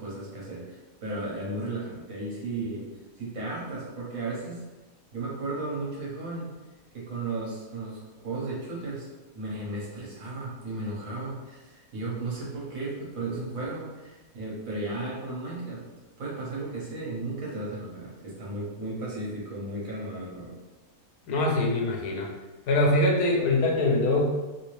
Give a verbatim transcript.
cosas que hacer, pero es muy relajante, ahí sí, sí te hartas, porque a veces yo me acuerdo mucho de joven que con los, con los juegos de shooters me, me estresaba y me enojaba, y yo no sé por qué, pues por eso juego, eh, pero ya con Minecraft puede pasar lo que sea y nunca te vas a enojar, está muy, muy pacífico, muy calmado. No, sí, me imagino. Pero fíjate, ahorita que ando